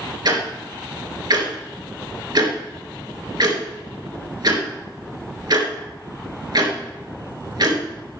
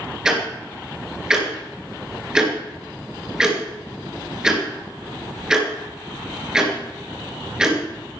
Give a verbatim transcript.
(no speech)